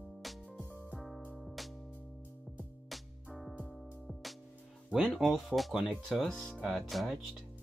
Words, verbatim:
When all four connectors are attached,